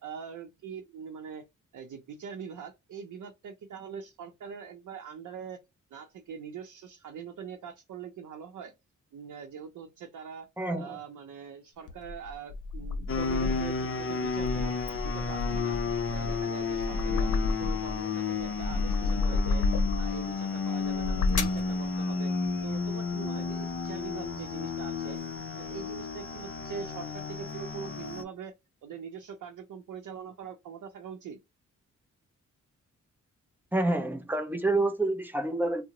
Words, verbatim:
আহ, কি মানে এই যে বিচার বিভাগ, এই বিভাগটা কি তাহলে সরকারের একবার আন্ডারে না থেকে নিজস্ব স্বাধীনতা নিয়ে কাজ করলে কি ভালো হয়? উম, আহ, যেহেতু হচ্ছে তারা হ্যাঁ, আহ, মানে সরকারের আহ, উম, প্রতিনিধি হয়ে ঠিক মতো বিচার বিভাগ দিতে পারছে না। আহ, দেখা যায় যে সরকারি অনেক উপরে কর্মকর্তা থেকে একটা আদেশ এসে পড়ে যে আহ, এই বিচারটা করা যাবে না বা এই বিচারটা করতে হবে। তো তোমার কি মনে হয় যে এই বিচার বিভাগ যে জিনিসটা আছে, তো এই জিনিসটা কি হচ্ছে সরকার থেকে পুরোপুরি ভিন্নভাবে ওদের নিজস্ব কার্যক্রম পরিচালনা করার ক্ষমতা থাকা উচিত? হ্যাঁ, হ্যাঁ, কারণ বিচার ব্যবস্থা যদি স্বাধীনভাবে